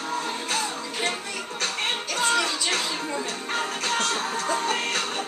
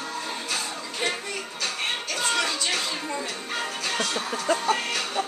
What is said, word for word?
It's the Egyptian woman.